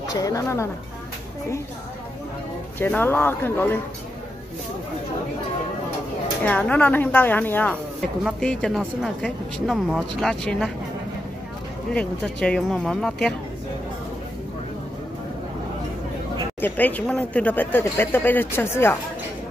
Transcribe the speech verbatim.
Chế nó nó nè nè. Chế nó lo cần có lên. Ya nó nó hình tao ya này à. Để cũng nó tí cho nó xuống là cái cũng chỉ nó mỏ chỉ lá chế nè. Để cũng cho chế dùng mà mỏ nó tiếc. Để bé chúng mình từ đó bé từ để bé từ bé cho chân xíu.